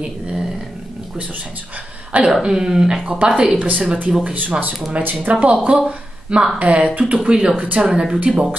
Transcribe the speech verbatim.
in questo senso. Allora, mh, ecco, a parte il preservativo che insomma secondo me c'entra poco, ma eh, tutto quello che c'era nella beauty box